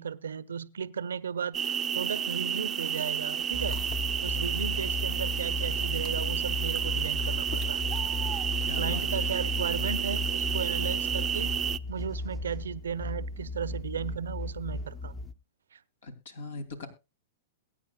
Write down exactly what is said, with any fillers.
करते हैं तो उस क्लिक करने के बाद प्रोडक्ट रिव्यू पेज आएगा, ठीक है। तो उस रिव्यू पेज के अंदर क्या क्या चीज़ रहेगा वो सब मेरे को डिजाइन करना पड़ता है। क्लाइंट का क्या रिक्वायरमेंट है उसको एनालाइज करके मुझे उसमें क्या चीज़ देना है, किस तरह से डिजाइन करना है, वो सब मैं करता हूँ। अच्छा, ये तो का